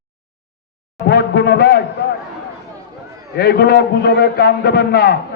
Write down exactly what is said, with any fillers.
Vote গুলো দেয়, এইগুলো গুজবে কান দেবেন না।